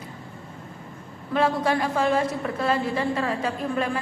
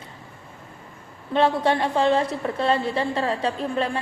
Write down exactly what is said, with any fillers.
melakukan evaluasi berkelanjutan terhadap implementasi